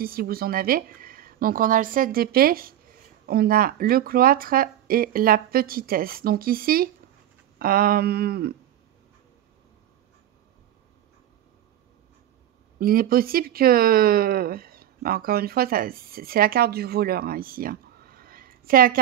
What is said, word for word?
si vous en avez. Donc on a le sept d'épée, on a le cloître et la petitesse. Donc ici, euh, il est possible que, bah encore une fois, c'est la carte du voleur hein, ici. Hein. C'est la carte